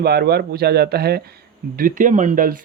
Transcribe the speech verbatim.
बार बार पूछा जाता है। द्वितीय मंडल